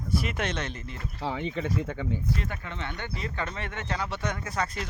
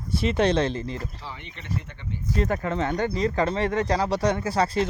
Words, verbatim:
ಶೀತ ಇಲ್ಲ ಇಲ್ಲಿ ನೀರು. ಈ ಕಡೆ ಶೀತ ಕಮ್ಮಿ. ಶೀತ ಕಡಿಮೆ ಅಂದರೆ ನೀರು ಕಡಿಮೆ ಇದ್ದರೆ ಚೆನ್ನಾಗಿ ಬರ್ತದೆ, ಅದಕ್ಕೆ ಸಾಕ್ಷಿ ಇದು.